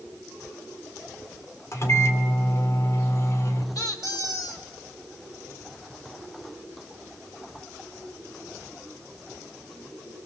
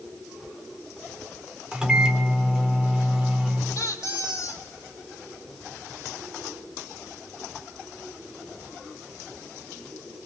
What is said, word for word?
(no speech)